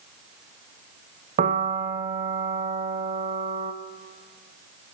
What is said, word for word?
(no speech)